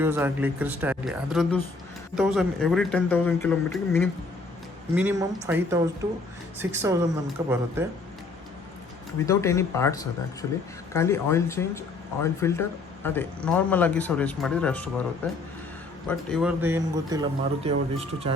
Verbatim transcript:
Use ಆಗಲಿ Crysta ಆಗಲಿ ಅದರದ್ದು ತೌಸಂಡ್ ಎವ್ರಿ ಟೆನ್ ತೌಸಂಡ್ ಕಿಲೋಮೀಟ್ರಿಗೆ ಮಿನಿಮ್ minimum five thousand to six thousand ತನಕ ಬರುತ್ತೆ ವಿದೌಟ್ ಎನಿ ಪಾರ್ಟ್ಸ್. ಅದು ಆ್ಯಕ್ಚುಲಿ ಖಾಲಿ ಆಯಿಲ್ ಚೇಂಜ್, ಆಯಿಲ್ ಫಿಲ್ಟರ್ ಅದೇ ನಾರ್ಮಲ್ ಆಗಿ ಸರ್ವಿಸ್ ಮಾಡಿದರೆ ಅಷ್ಟು ಬರುತ್ತೆ. ಬಟ್ ಇವ್ರದ್ದು ಏನು ಗೊತ್ತಿಲ್ಲ, ಮಾರುತಿ ಅವ್ರದ್ದು ಇಷ್ಟು ಚಾರ್ಜ್